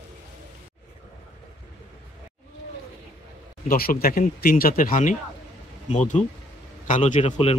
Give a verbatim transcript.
দর্শক দেখেন তিন জাতের হানি, মধু, কালো জিরা ফুলের